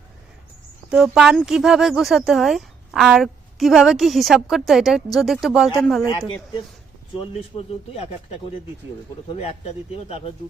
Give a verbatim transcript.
তো পান কিভাবে গোছাতে হয় আর কিভাবে কি হিসাব করতে হয় এটা যদি একটু বলতেন ভালো হতো। চল্লিশ পর্যন্ত এক একটা করে দিতে হবে, প্রথমে একটা দিতে হবে, তারপর দুটো